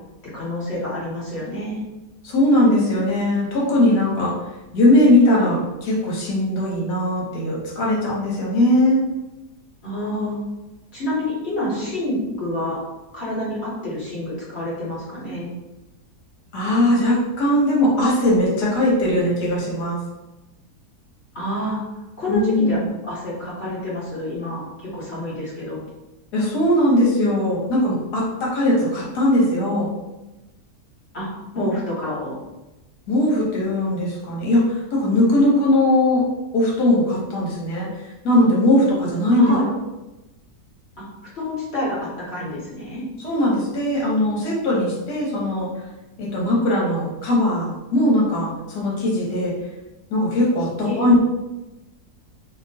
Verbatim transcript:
て可能性がありますよね。そうなんですよね。特になんか、夢見たら結構しんどいなっていう、疲れちゃうんですよね。ああ、ちなみに今、寝具は体に合ってる寝具使われてますかね？ああ、若干でも汗めっちゃかいてるような気がします。ああ、こうの時期でん。汗かかれてます？今、結構寒いですけど。え、そうなんですよ。なんかあったかいやつを買ったんですよ。あ、毛布とかを。毛布って言うんですかね。いや、なんかぬくぬくのお布団を買ったんですね。なので毛布とかじゃないんです。ああ。あ、布団自体があったかいんですね。そうなんです。で、あの、セットにして、その、えっと、枕のカバーもなんかその生地で、なんか結構あったかいえ。